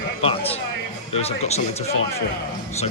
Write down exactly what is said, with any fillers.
but at least I've got something to fight for. So